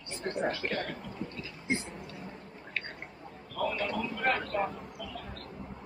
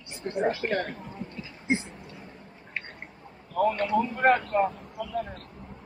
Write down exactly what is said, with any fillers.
너무 너무 흥분해하지 마.